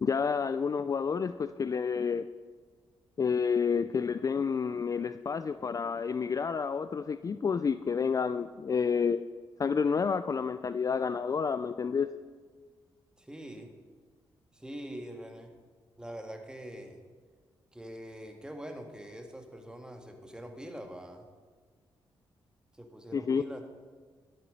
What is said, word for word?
Ya algunos jugadores, pues que le eh, que les den el espacio para emigrar a otros equipos y que vengan eh, sangre nueva con la mentalidad ganadora, ¿me entendés? Sí, sí, René. La verdad que, que, qué bueno que estas personas se pusieron pilas, va. Se Sí, pusieron sí. pilas.